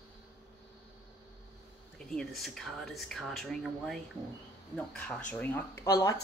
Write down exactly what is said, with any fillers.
I can hear the cicadas cartering away, or not cartering. I, I like